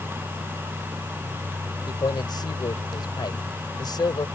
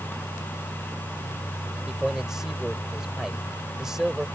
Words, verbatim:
If we don't exceed the, the height, the silver